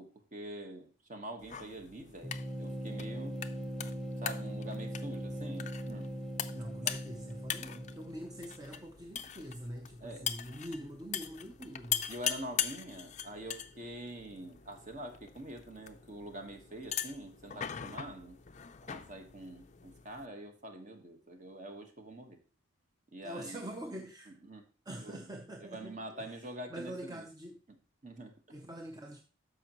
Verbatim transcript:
Porque chamar alguém pra ir ali, velho, eu fiquei meio, sabe, um lugar meio sujo, assim. Não, com certeza, você pode ir. Porque o mínimo que você espera é um pouco de limpeza, né? Tipo é. assim, o mínimo do mínimo do mínimo. E eu era novinha, aí eu fiquei, ah, sei lá, eu fiquei com medo, né? Porque o lugar meio feio, assim, você não tá acostumado a sair com os caras, aí eu falei, meu Deus, é hoje que eu vou morrer. E é aí, hoje que eu vou morrer. Ele vai me matar e me jogar aqui. Mas nesse... falando em caso de... Ele falando em caso de